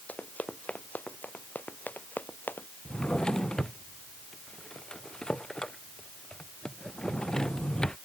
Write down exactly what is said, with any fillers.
(no speech)